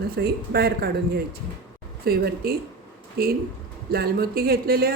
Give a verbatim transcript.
सुई बाहेर काढून घ्यायची. सुईवरती तीन लाल मोती घेतलेले